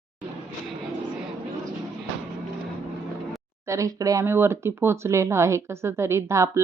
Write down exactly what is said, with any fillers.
तर इकडे आम्ही वरती पोहोचलेलो आहे. कसं तरी धाप